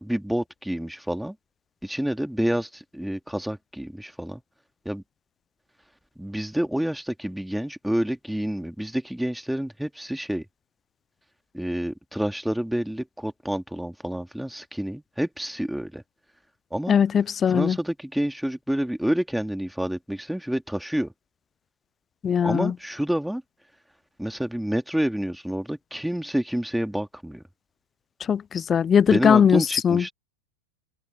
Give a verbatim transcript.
bir bot giymiş falan. İçine de beyaz e, kazak giymiş falan. Ya bizde o yaştaki bir genç öyle giyinmiyor. Bizdeki gençlerin hepsi şey, e, tıraşları belli, kot pantolon falan filan, skinny. Hepsi öyle. Ama Evet, hepsi öyle. Fransa'daki genç çocuk böyle bir öyle kendini ifade etmek istemiş ve taşıyor. Ama Ya şu da var. Mesela bir metroya biniyorsun orada kimse kimseye bakmıyor. çok güzel. Benim aklım Yadırganmıyorsun. çıkmış.